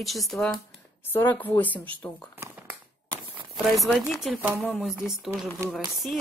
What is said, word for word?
Количество сорок восемь штук. Производитель, по-моему, здесь тоже был Россия.